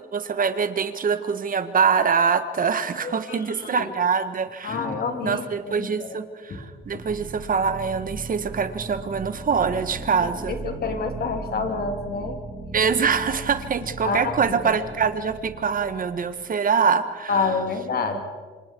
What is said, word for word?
Você vai ver dentro da cozinha barata, comida estragada. Ah, é Nossa, horrível. depois disso, depois disso eu falo, ai, eu nem sei se eu quero continuar comendo fora de casa. Esse eu quero ir mais para restaurantes, né? Exatamente, qualquer coisa Ah, fora de casa eu já fico, ai meu Deus, será? ah, é verdade.